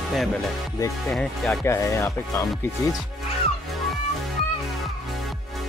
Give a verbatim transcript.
हैं पहले देखते हैं क्या क्या है यहाँ पे काम की चीज़।